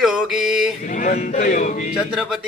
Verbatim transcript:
योगी श्रीमंत योगी छत्रपती